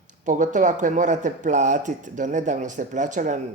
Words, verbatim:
Pogotovo ako je morate platiti, do nedavno ste plaćali